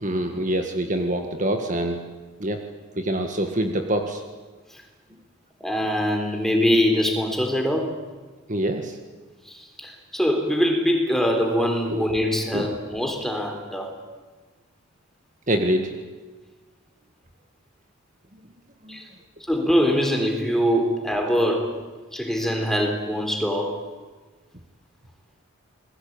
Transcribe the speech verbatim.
Hmm, yes, we can walk the dogs and yep, we can also feed the pups. And maybe the sponsors the dog. Yes. So we will pick uh, the one who needs help most, and uh, Agreed. so bro, imagine if you ever citizen help wants dog.